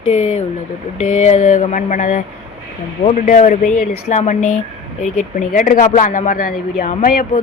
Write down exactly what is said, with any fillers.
உள்ள தொட்டுட்டு அதை கமெண்ட் பண்ணாத போட்டுட்டு ஒரு பெரிய லிஸ்ட்லாம் பண்ணி எடிட் பண்ணி கேட்டிருக்காப்புல. அந்த மாதிரி தான் இந்த வீடியோ அமைய போகுது.